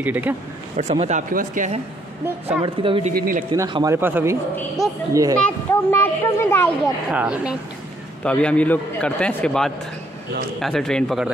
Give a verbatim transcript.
Ticket है क्या? और समर्थ आपके पास क्या है? समर्थ की तो अभी टिकट नहीं लगती ना, हमारे पास अभी ये है। मेट्रो मेट्रो में जाएंगे। हाँ, तो अभी हम ये लोग करते हैं, इसके बाद यहाँ से ट्रेन पकड़ते हैं।